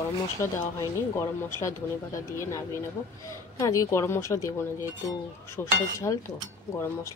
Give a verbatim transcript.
গরম মশলা দেওয়া হয়নি, গরম মশলা ধনে পাতা দিয়ে নামিয়ে নেব। আজকে গরম মশলা দেবো না, যেহেতু সর্ষের ঝাল তো গরম মশলা